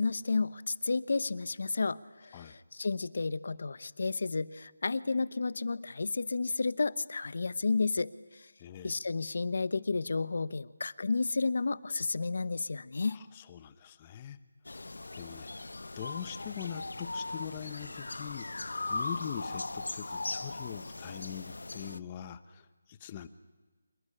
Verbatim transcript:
の視点を落ち着いて示しましょう。はい。信じていることを否定せず、相手の気持ちも大切にすると伝わりやすいんです。一ええ緒に信頼できる情報源を確認するのもおすすめなんですよね。あ、そうなんですね。でもね、どうしても納得してもらえないとき、無理に説得せず距離を置くタイミングっていうのは、いつなん